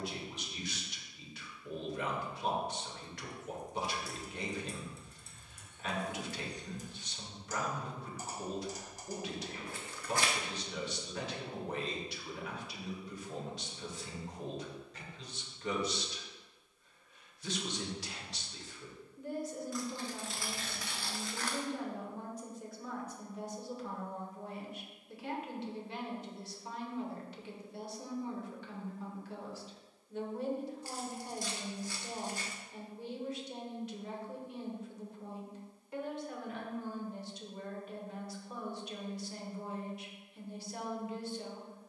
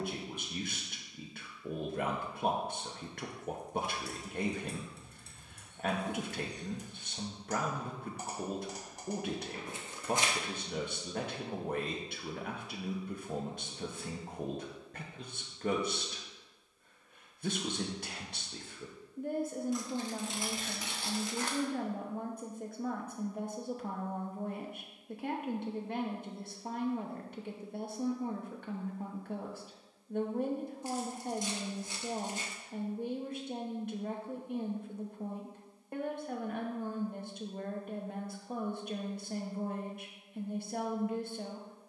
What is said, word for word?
was used to eat all round the plant, so he took what butter we gave him and would have taken some brown liquid called auditing, but his nurse led him away to an afternoon performance of a thing called Pepper's Ghost. This was intensely thrilling. This is an important observation, and is usually done about once in six months in vessels upon a long voyage. The captain took advantage of this fine weather to get the vessel in order for coming upon the coast. The wind had hauled ahead during the squall, and we were standing directly in for the point. Sailors have an unwillingness to wear a dead man's clothes during the same voyage, and they seldom do so.